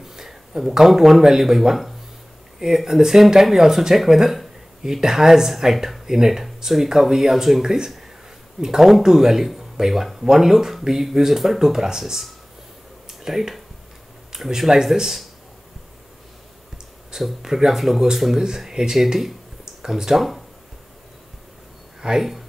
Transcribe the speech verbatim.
count one value by one. At the same time, we also check whether it has height in it. So we we also increase count two value by one. One loop, we use it for two process. Right? Visualize this. So program flow goes from this H A T, comes down, I,